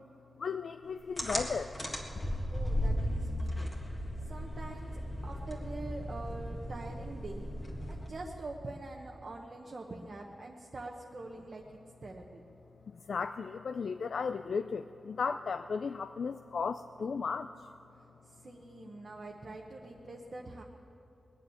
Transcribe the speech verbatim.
will make me feel better. Oh, that is me. Sometimes after a uh, tiring day, I just open an online shopping app and start scrolling like it's therapy. Exactly, but later I regret it. That temporary happiness cost too much. Same. Now I try to replace that ha-